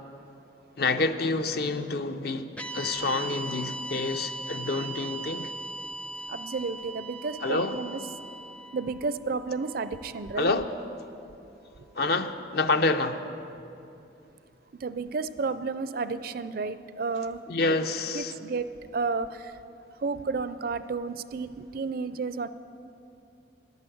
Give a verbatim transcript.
Negative seem to be uh, strong in this case, don't you think? Absolutely. The biggest problem Hello? is the biggest problem is addiction, right? Hello? Anna? Na pandirna? The biggest problem is addiction, right? Uh, kids Yes. get uh, hooked on cartoons, teen, teenagers on